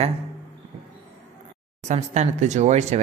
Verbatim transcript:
സംസ്ഥാനത്ത് ചൊവ്വാഴ്ച